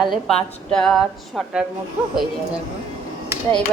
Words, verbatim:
তাহলে পাঁচটা ছটার মতো হয়ে যাবে। তাই এবার